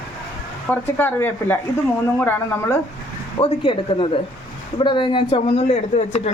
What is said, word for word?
കുറച്ച് കറിവേപ്പില, ഇത് മൂന്നും കൂടാണ് നമ്മൾ ഒതുക്കിയെടുക്കുന്നത്. ഇവിടെ ഞാൻ ചുവന്നുള്ളി എടുത്ത് വെച്ചിട്ടുണ്ട്.